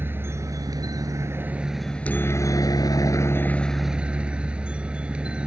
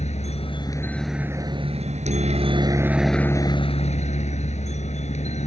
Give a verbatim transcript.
(no speech)